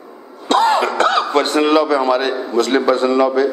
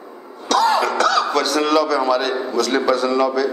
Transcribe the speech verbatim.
personal law पे, हमारे मुस्लिम personal law पे